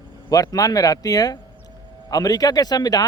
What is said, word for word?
वर्तमान में रहती हैं। अमेरिका के संविधान